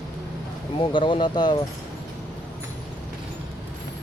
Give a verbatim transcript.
Mo garawan nata